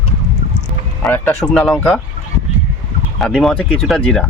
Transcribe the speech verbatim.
আর একটা শুকনা লঙ্কা আর দিব হচ্ছে কিছুটা জিরা।